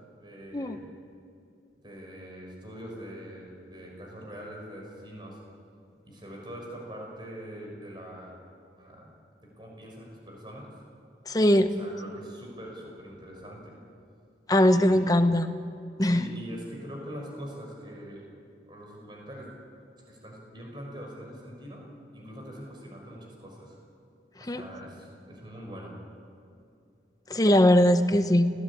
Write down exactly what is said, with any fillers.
de, Mm, de estudios de, de casos reales de asesinos y se ve toda esta parte de la, de cómo piensan esas personas. O sea, sí, creo que es súper, súper interesante. a mí es que me encanta. Y, y es que creo que las cosas que, o los documentales que están bien planteados en ese sentido, incluso te hacen cuestionarte muchas cosas. O sea, es, es muy bueno. Sí, la verdad es que sí.